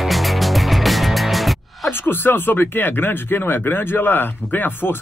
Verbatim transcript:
A discussão sobre quem é grande e quem não é grande, ela ganha força